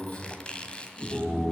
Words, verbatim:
(no speech)